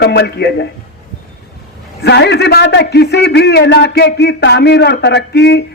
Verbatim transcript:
मुकम्मल किया जाए। जाहिर सी बात है किसी भी इलाके की तामीर और तरक्की